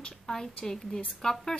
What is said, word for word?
I take this copper